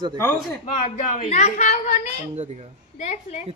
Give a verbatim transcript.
खाओगे? ना खाओगे नहीं? समझा दिखा देख ले।